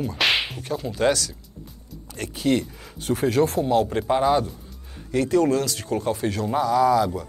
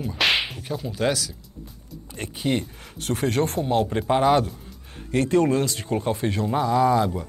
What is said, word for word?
O que acontece é que se o feijão for mal preparado, e aí tem o lance de colocar o feijão na água,